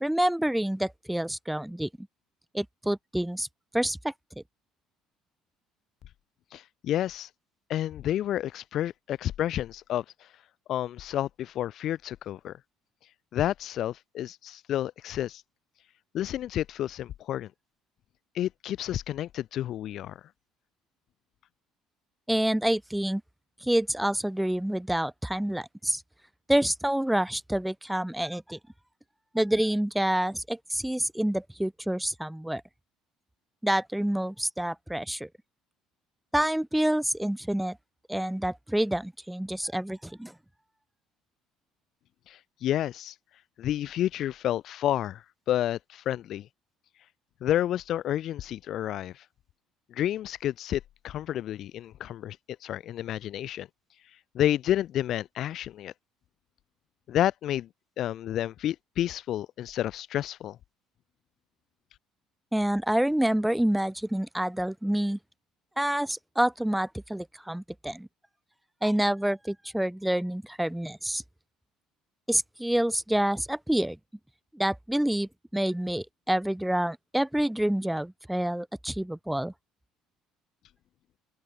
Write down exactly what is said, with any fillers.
Remembering that feels grounding. It put things perspective. Yes, and they were expre- expressions of um, self before fear took over. That self is still exists. Listening to it feels important. It keeps us connected to who we are. And I think kids also dream without timelines. There's no rush to become anything. The dream just exists in the future somewhere. That removes the pressure. Time feels infinite, and that freedom changes everything. Yes, the future felt far, but friendly. There was no urgency to arrive. Dreams could sit comfortably in conver- eh, sorry, in imagination. They didn't demand action yet. That made um, them fe- peaceful instead of stressful. And I remember imagining adult me as automatically competent. I never pictured learning calmness. Skills just appeared. That belief made me every dream, every dream job feel achievable.